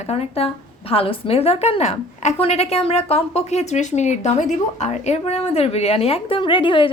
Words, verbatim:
কারণ একটা ভালো স্মেল দরকার না। এখন এটাকে আমরা কমপক্ষে ত্রিশ মিনিট দমে দিব আর এরপরে আমাদের বিরিয়ানি একদম রেডি হয়ে যাবে।